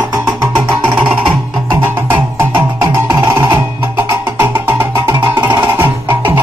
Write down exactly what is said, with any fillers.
(no speech)